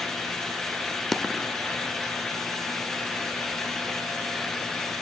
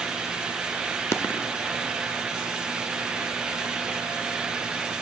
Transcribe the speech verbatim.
(no speech)